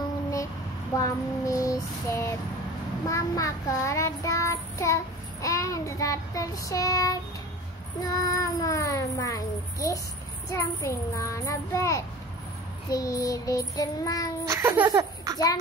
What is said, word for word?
ने mommy said, Mama got a daughter and the daughter said, no more monkeys jumping on a bed. Three little monkeys jumping